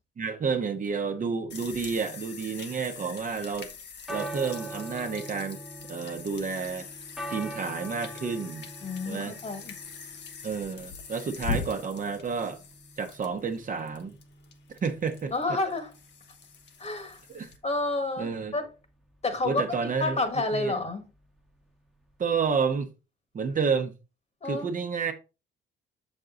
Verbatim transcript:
งานเพิ่มอย่างเดียวดูดูดีอ่ะดูดีในแง่ของว่าเราเราเพิ่มอำนาจในการเอ่อดูแลทีมขายมากขึ้นอืมใช่ไหมค่ะเออแล้วสุดท้ายก่อนออกมาก็จากสองเป็นสาม อ๋อเออเออก็แต่เขาว่าก็ไม่แต่ตอนนั้นมีค่าตอบแทนเลยเหรอก็เหมือนเดิมคือพูดอืมง่าย